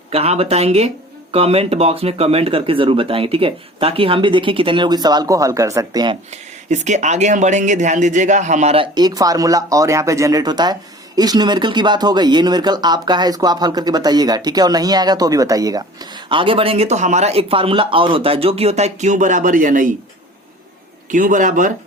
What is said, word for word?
कहाँ बताएंगे? Comment box में कमेंट करके जरूर बताएंगे, ठीक है, ताकि हम भी देखें कितने लोग इस सवाल को हल कर सकते हैं। इसके आगे हम बढ़ेंगे, ध्यान दीजिएगा, हमारा एक फार्मूला और यहाँ पे जनरेट होता है। इस न्यूमेरिकल की बात हो गई, ये न्यूमेरिकल आपका है, इसको आप हल करके बताइएगा, ठीक है, और नहीं आएगा तो भी बताइएगा। आगे बढ़ेंगे तो हमारा एक फार्मूला और होता है जो कि होता है क्यू बराबर एन आई, क्यू बराबर